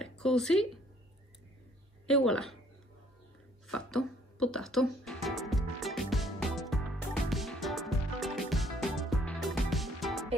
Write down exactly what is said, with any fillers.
così e voilà, fatto, potato.